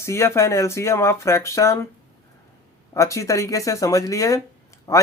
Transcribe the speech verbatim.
C F and L C M of fraction अच्छी तरीके से समझ लिए।